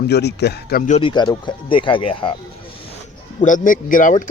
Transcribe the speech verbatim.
कमजोरी कमजोरी का रुख देखा गया है। उड़द में गिरावट